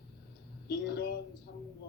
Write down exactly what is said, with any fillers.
인간 삼관